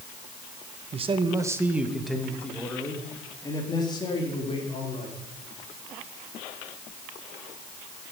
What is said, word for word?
Your son must see you continue to be orderly, and if necessary, you will wait all night.